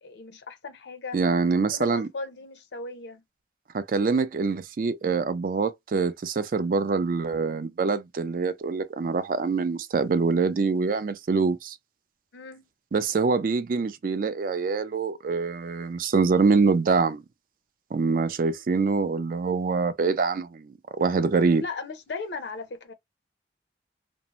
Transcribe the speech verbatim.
آآ مش أحسن حاجة، يعني حقوق مثلًا الأطفال دي مش سويّة. هاكلّمِك إن في آآ أبّهات تسافر برّه ال البلد اللي هي تقول لِك أنا رايح أأمِّن مستقبل ولادي ويعمل فلوس. إمم. بس هو بييجي مش بيلاقي عياله آآ مستنظرين منّه الدعم، هُم شايفينه اللي هو بعيد عنهم، واحد غريب. لأ، مش دايمًا على فكرة.